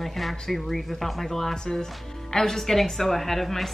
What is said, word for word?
I can actually read without my glasses. I was just getting so ahead of myself.